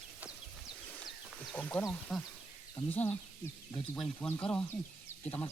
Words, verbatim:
કોમ કરો તમે છે ને ગજુભાઈ ફોન કરો કે તમારે